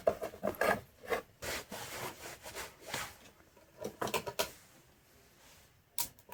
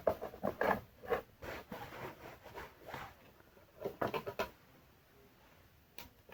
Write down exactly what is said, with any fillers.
(no speech)